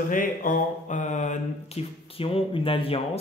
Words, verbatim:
en, euh, qui, qui ont une alliance